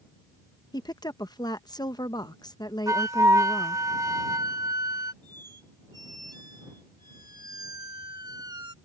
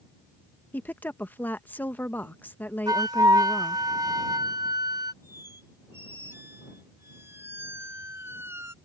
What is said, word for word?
He picked up a flat silver box that lay open on the rock.